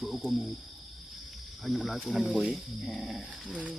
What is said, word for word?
ตัวกมูอายุหลายกว่าหมู่